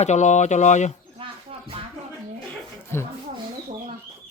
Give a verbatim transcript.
จะรอจะรออยู่